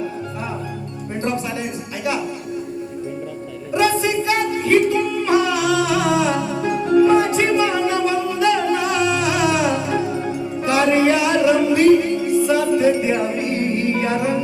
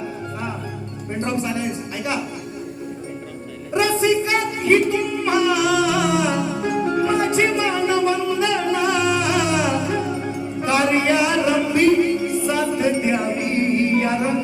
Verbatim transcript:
पेनड्रॉप silence ऐका. रसिका ही तुम्हा माझी मानवंदना कार्यारंभी साथ द्यावी.